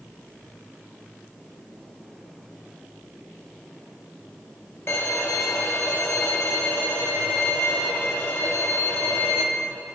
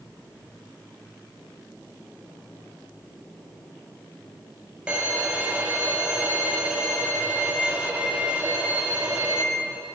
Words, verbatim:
(no speech)